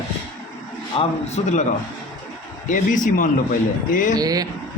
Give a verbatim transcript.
आप सूत्र लगाओ, ए बी सी मान लो पहले, ए